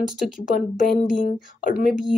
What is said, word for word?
to keep on bending, or maybe